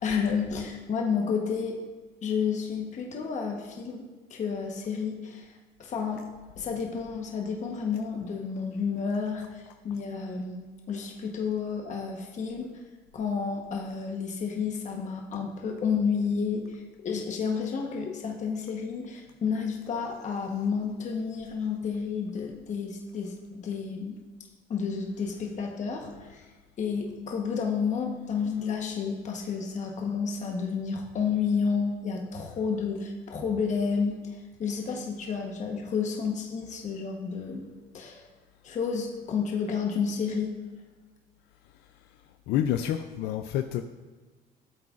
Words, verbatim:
Moi, de mon côté, je suis plutôt euh, film que euh, série. Enfin, ça dépend, ça dépend vraiment de mon humeur, mais euh, je suis plutôt euh, film quand euh, les séries, ça m'a un peu ennuyée. J- J'ai l'impression que certaines séries n'arrivent pas à maintenir l'intérêt de- des, des, des, de- des spectateurs et qu'au bout d'un moment, t'as envie de lâcher parce que ça commence à devenir ennuyant, il y a trop de problèmes. Je sais pas si tu as déjà ressenti ce genre de choses quand tu regardes une série. Oui, bien sûr. Bah, en fait,